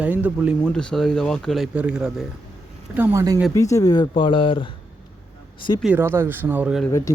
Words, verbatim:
ஐந்து புள்ளி மூன்று சதவீத வாக்குகளை பெறுகிறது. எட்டாம் ஆண்டு இங்கே பிஜேபி வேட்பாளர் சி பி ராதாகிருஷ்ணன் அவர்கள் வெற்றி